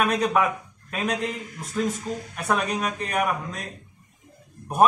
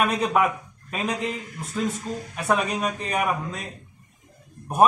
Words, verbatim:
आने के बाद कहीं ना कहीं मुस्लिम्स को ऐसा लगेगा कि यार हमने बहुत